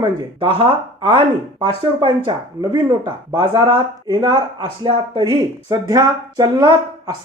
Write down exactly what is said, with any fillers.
म्हणजे दहा आणि पाचशे रुपयांच्या नवीन नोटा बाजारात येणार असल्या तरी सध्या चलनात